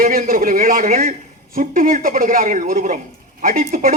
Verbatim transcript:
தேவேந்திர குல வேளாளர்கள் சுட்டு வீழ்த்தப்படுகிறார்கள், ஒருபுறம் அடித்து